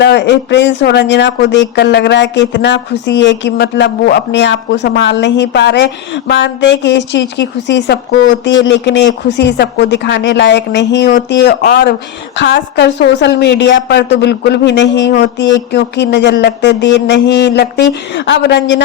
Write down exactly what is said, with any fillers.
तब प्रिंस और रंजना को देखकर लग रहा है कि इतना खुशी है कि मतलब वो अपने आप को संभाल नहीं पा रहे। मानते हैं कि इस चीज की खुशी सबको होती है, लेकिन ये खुशी सबको दिखाने लायक नहीं होती है, और खासकर सोशल मीडिया पर तो बिल्कुल भी नहीं होती है, क्योंकि नजर लगते देर नहीं लगती। अब रंजना